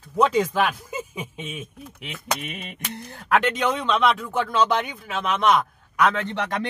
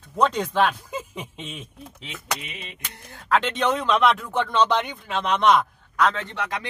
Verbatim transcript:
What is that? Ate dia huyu mama tulikuwa tunaomba lift na mama amejipa